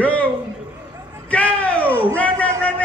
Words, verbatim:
Go! Go! Run, run, run, run!